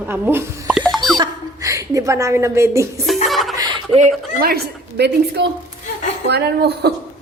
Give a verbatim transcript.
Amo. Hindi pa namin na beddings. Eh, Mars, beddings ko. Kuhanan mo.